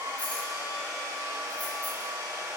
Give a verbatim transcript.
(no speech)